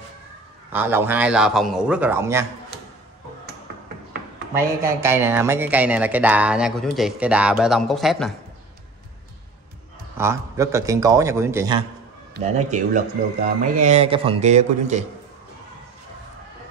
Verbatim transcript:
À, lầu hai là phòng ngủ rất là rộng nha. Mấy cái cây này, mấy cái cây này là cây đà nha cô chú anh chị, cây đà bê tông cốt thép nè. Đó, rất là kiên cố nha cô chú anh chị ha. Để nó chịu lực được mấy cái, cái phần kia cô chú anh chị.